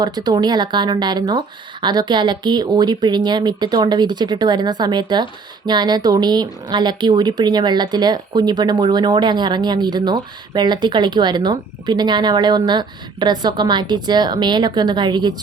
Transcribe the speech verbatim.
കുറച്ച് തുണി അലക്കാനുണ്ടായിരുന്നു. അതൊക്കെ അലക്കി ഊരിപ്പിഴിഞ്ഞ് മുറ്റത്ത് കൊണ്ട് വിരിച്ചിട്ടിട്ട് വരുന്ന സമയത്ത് ഞാൻ തുണി അലക്കി ഊരിപ്പിഴിഞ്ഞ വെള്ളത്തിൽ കുഞ്ഞിപ്പെണ്ണ് മുഴുവനോടെ അങ്ങ് ഇറങ്ങി അങ്ങ് ഇരുന്നു. വെള്ളത്തിൽ കളിക്കുമായിരുന്നു. പിന്നെ ഞാൻ അവളെ ഒന്ന് ഡ്രസ്സൊക്കെ മാറ്റിച്ച് മേലൊക്കെ ഒന്ന് കഴുകിച്ചു.